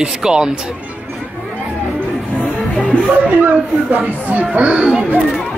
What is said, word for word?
Riskant.